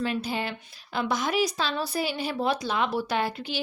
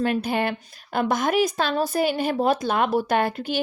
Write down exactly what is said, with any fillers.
मेंट है। अ, बाहरी स्थानों से इन्हें बहुत लाभ होता है क्योंकि